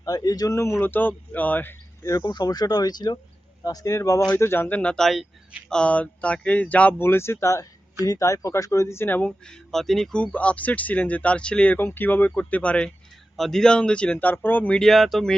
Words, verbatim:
এই জন্য মূলত এরকম সমস্যাটা হয়েছিল। তাসকিনের বাবা হয়তো জানতেন না, তাই তাকে যা বলেছে তা তিনি তাই প্রকাশ করে দিয়েছেন এবং তিনি খুব আপসেট ছিলেন যে তার ছেলে এরকম কিভাবে করতে পারে, দ্বিধাদ্বন্দ্বে ছিলেন। তারপরও মিডিয়া তো